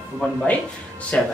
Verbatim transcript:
one by seven.